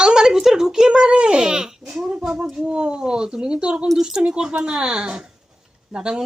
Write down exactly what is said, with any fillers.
আলমারির ভিতরে ঢুকিয়ে মারে। ওরে বাবা গো, তুমি কিন্তু ওরকম দুষ্টামি করবা না দাদা।